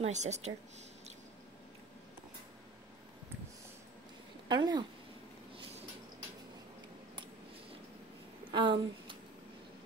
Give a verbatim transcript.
my sister. I don't know. Um...